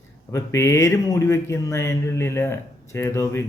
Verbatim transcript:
അപ്പോൾ പേര് മൂടി വയ്ക്കുന്നതിൻ്റെ ഉള്ളിൽ ചേതോവി